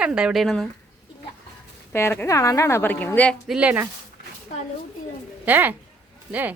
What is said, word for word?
കിട്ടണ്ട എവിടെയാണെന്ന് പേരൊക്കെ കാണാണ്ടാണോ പറിക്കണത്? ഇതേ ഇതില്ലേനാ ഏ ഇല്ലേ